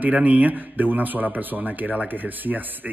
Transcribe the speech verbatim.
tiranía de una sola persona que era la que ejercía